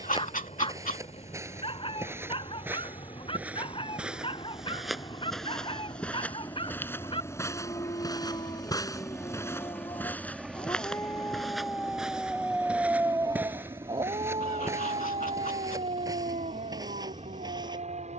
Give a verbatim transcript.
(no speech)